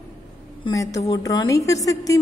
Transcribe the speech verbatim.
मैं तो वो ड्रॉ नहीं कर सकती।